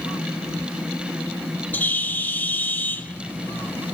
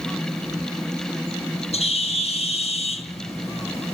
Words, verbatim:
(no speech)